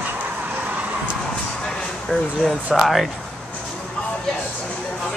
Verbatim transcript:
There's the inside.